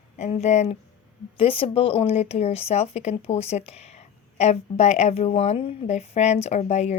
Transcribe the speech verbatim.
and then visible only to yourself. You can post it ev- by everyone, by friends, or by your